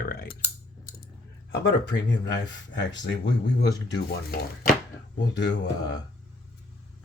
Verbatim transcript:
right. How about a premium knife? Actually, we, we will do one more. We'll do uh,